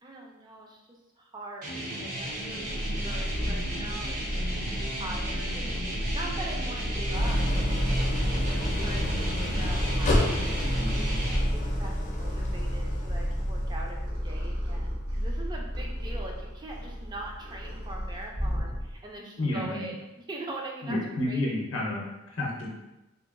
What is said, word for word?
I don't know, it's just hard because I'm really discouraged right now and tired. And not that I want to give up, but I think that I just have to be motivated so that I can work out every day again. Because this is a big deal. Like, you can't just not train for a marathon and then just go Yeah. in. You know what I mean? That's You're, you, yeah, crazy. you kind of have to.